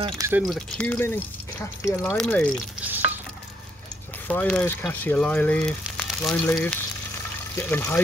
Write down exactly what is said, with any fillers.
Mixed in with the cumin and cassia lime leaves. So fry those cassia lime leaves, lime leaves, get them high